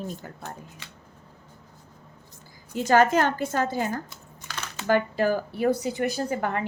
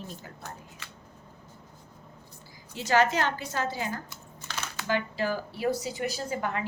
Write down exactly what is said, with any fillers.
निकल पा रही है। ये चाहते हैं आपके साथ रहना, बट ये उस सिचुएशन से बाहर